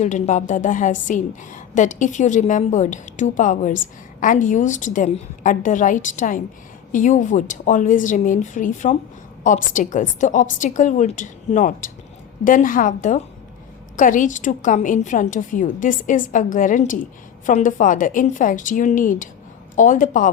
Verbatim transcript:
children, Bap Dada has seen that if you remembered two powers and used them at the right time, you would always remain free from obstacles. The obstacle would not then have the courage to come in front of you. This is a guarantee from the Father. In fact, you need all the power